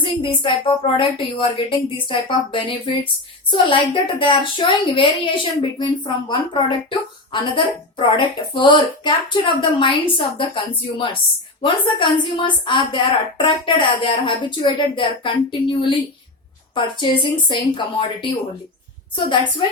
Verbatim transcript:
using this type of product, you are getting this type of benefits. So like that they are showing variation between from one product to another product for capture of the minds of the consumers. Once the consumers are, they are attracted, they are habituated, they are continually purchasing same commodity only. So that's why